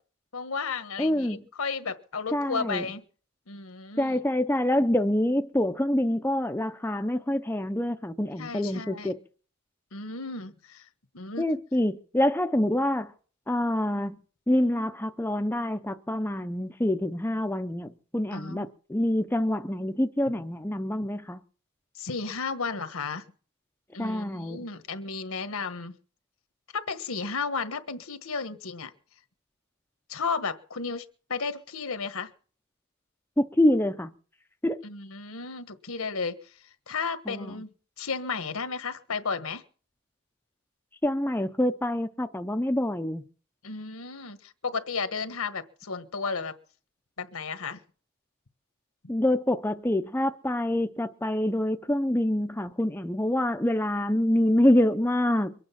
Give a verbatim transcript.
ว่างๆอะไรอืมอย่างงี้ค่อยแบบเอารถใช่ทัวร์ไปอืใช่มใช่ใช่แล้วเดี๋ยวนี้ตั๋วเครื่องบินก็ราคาไม่ค่อยแพงด้วยค่ะคุณแอมใช่ไปลงใช่ภูเก็ต อืมอืมนี่สิแล้วถ้าสมมติว่าเอ่อนิมลาพักร้อนได้สักประมาณสี่ถึงห้าวันอย่างเงี้ยคุณแออ๋อมแบบมีจังหวัดไหนหรือที่เที่ยวไหนแนะนำบ้างไหมคะสี่ห้าวันเหรอคะอืใช่มแอมมีแนะนำถ้าเป็นสี่ห้าวันถ้าเป็นที่เที่ยวจริงๆอ่ะชอบแบบคุณนิวไปได้ทุกที่เลยไหมคะ ทุกที่เลยค่ะอืมทุกที่ได้เลยถ้าใช่เป็นเชียงใหม่ได้ไหมคะไปบ่อยไหมเชียงใหม่เคยไปค่ะแต่ว่าไม่บ่อยอืมปกติอะเดินทางแบบส่วนตัวหรือแบบแบบไหนอะคะโดยปกติถ้าไปจะไปโดยเครื่องบินค่ะคุณแอมเพราะว่าเวลามีไม่เยอะมาก